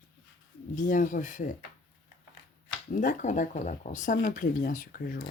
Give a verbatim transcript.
Bien refait. D'accord, d'accord, d'accord. Ça me plaît bien ce que je vois.